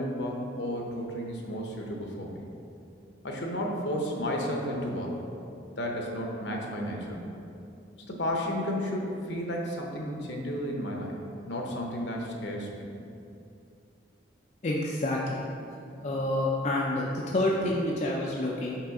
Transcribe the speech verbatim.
work or tutoring is more suitable for me. I should not force myself into work that does not match my nature. So the partial income should feel like something gentle in my life, not something that scares me. Exactly. Uh, and the third thing which I was looking